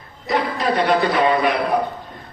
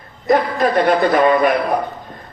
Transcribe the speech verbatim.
একটা জায়গাতে যাওয়া যায় না।